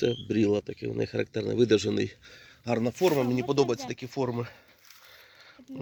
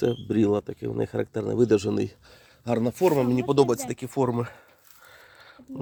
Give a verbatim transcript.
Це бріла таке, у неї характерно видержаний, гарна форма. Мені подобаються такі форми.